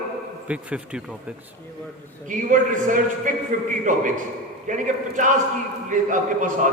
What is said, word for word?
pick fifty topics, keyword research pick fifty topics, यानी कि पचास की आपके पास आ